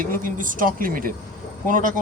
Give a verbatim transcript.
এগুলো কিন্তু stock limited, কোনোটা